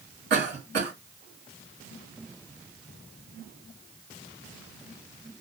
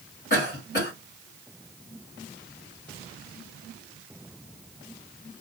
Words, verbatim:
(no speech)